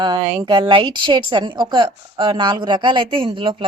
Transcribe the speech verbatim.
ఇంకా light shades అన్ని ఒక నాలుగు రకాలైతే ఇందులో